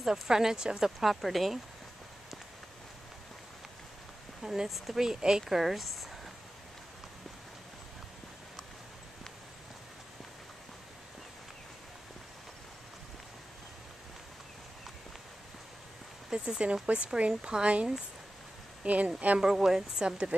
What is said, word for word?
The frontage of the property, and it's three acres. This is in Whispering Pines in Amberwood subdivision.